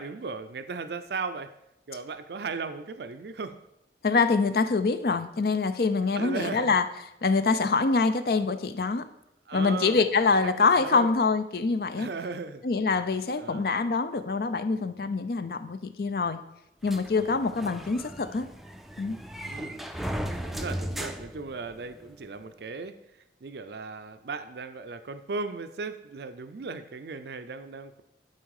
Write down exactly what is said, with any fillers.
phản ứng của người ta ra sao vậy? Kiểu, bạn có hài lòng với cái phản ứng ấy không? Thật ra thì người ta thừa biết rồi, cho nên là khi mà nghe À, vấn vậy đề đó hả? là là người ta sẽ hỏi ngay cái tên của chị đó, và mình chỉ việc Ờ, trả lời là có hay đó. không thôi, kiểu như vậy á. Có nghĩa là vì sếp cũng Ờ. đã đoán được đâu đó bảy mươi phần trăm những cái hành động của chị kia rồi, nhưng mà chưa có một cái bằng chứng xác thực á. Ừm. Tức là thực sự nói chung là đây cũng chỉ là một cái, như kiểu là, bạn đang, gọi là, confirm với sếp là đúng là cái người này đang đang